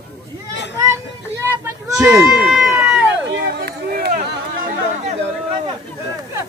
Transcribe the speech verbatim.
Chill.